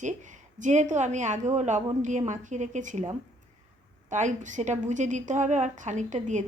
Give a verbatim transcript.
যেহেতু আমি আগেও লবণ দিয়ে মাখিয়ে রেখেছিলাম তাই সেটা বুঝে দিতে হবে আর খানিকটা দিয়ে